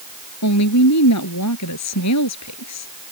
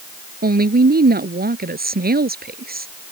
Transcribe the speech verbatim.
only we need not walk at a snail's pace.